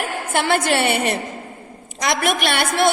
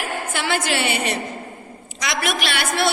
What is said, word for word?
समझ रहे हैं। आप लोग क्लास में